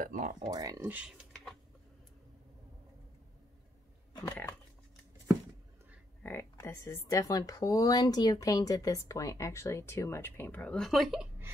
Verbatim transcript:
bit more orange. Okay. All right, this is definitely plenty of paint at this point. Actually, too much paint probably.